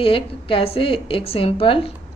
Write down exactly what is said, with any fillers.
एक कैसे एक सिंपल